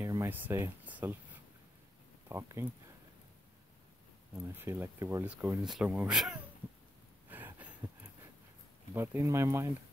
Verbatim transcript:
hear myself talking and I feel like the world is going in slow motion. But in my mind